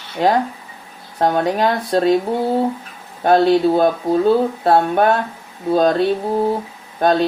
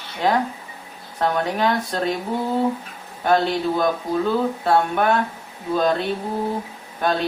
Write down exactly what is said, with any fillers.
ya, sama dengan seribu kali dua puluh tambah dua ribu kali